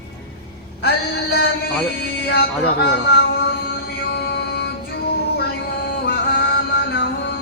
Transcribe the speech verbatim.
الذي يطعمهم